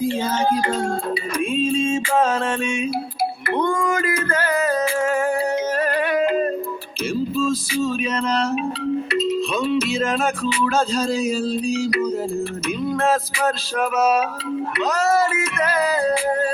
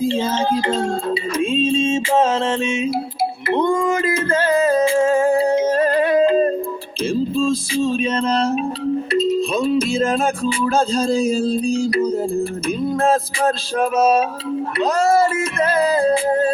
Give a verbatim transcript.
ಅತಿಯಾಗಿ ಬಂದು ನೀಲಿ ಬಾನಲಿ ಮೂಡಿದೆ ಕೆಂಪು ಸೂರ್ಯನ ಹೊಂಗಿರಣ ಕೂಡ ಧರೆಯಲ್ಲಿ ಮೊದಲು ನಿನ್ನ ಸ್ಪರ್ಶವ ಮಾಡಿದೆ.